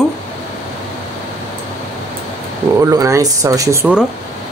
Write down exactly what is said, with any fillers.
واقول له انا عايز تسعة وعشرين صورة